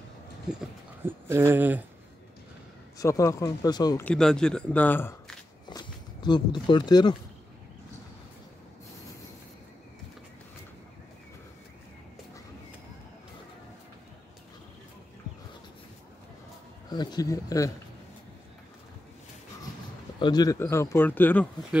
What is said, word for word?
É, só falar com o pessoal aqui da, da, do, do porteiro. Aqui é a, dire, a porteiro aqui.